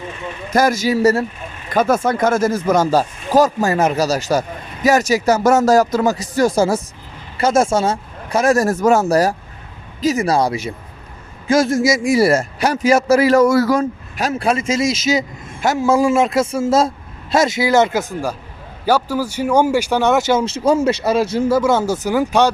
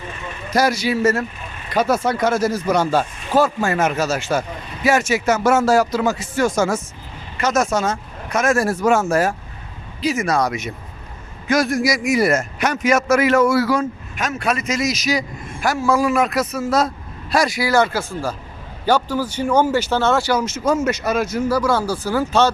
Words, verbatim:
Tercihim benim Kadasan Karadeniz branda. Korkmayın arkadaşlar. Gerçekten branda yaptırmak istiyorsanız Kadasan'a, Karadeniz brandaya gidin abicim. Gözün ile hem fiyatlarıyla uygun, hem kaliteli işi, hem malın arkasında, her şeyle arkasında. Yaptığımız için on beş tane araç almıştık. on beş aracın da brandasının